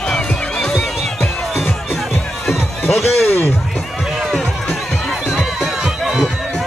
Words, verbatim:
Okay.